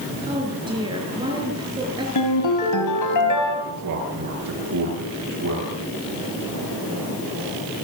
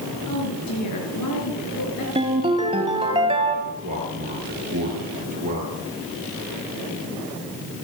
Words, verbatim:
Oh dear, why?